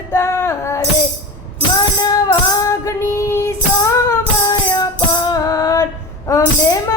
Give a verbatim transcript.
તારે મન વાઘની શોભાયા પાર અંબે